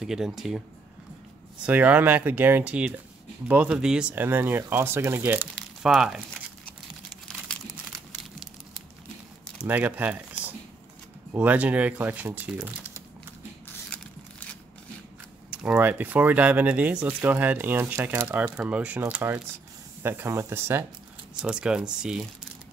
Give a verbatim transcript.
to get into. So you're automatically guaranteed both of these, and then you're also going to get five mega packs, legendary collection two. Alright, before we dive into these, let's go ahead and check out our promotional cards that come with the set. So let's go ahead and see